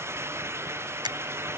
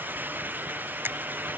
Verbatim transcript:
(no speech)